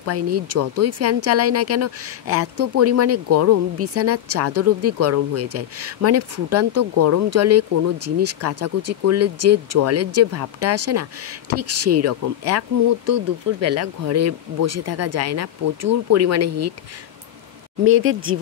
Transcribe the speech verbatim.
উপায় নেই, যতই ফ্যান চালাই না কেন এত পরিমাণে গরম, বিছানার চাদর অবধি গরম হয়ে যায়। মানে ফুটান্ত গরম জলে কোনো জিনিস কাচাকুচি করলে যে জলের যে ভাবটা আসে না, ঠিক সেই রকম। এক মুহূর্ত দুপুরবেলা ঘরে বসে থাকা যায় না, প্রচুর পরিমাণে হিট। মেয়েদের জীবন